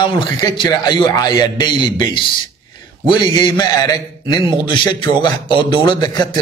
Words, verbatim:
maamulka ka jira ayuu caaya daily base weligay ma arag nin muqdisho jooga oo dawladda ka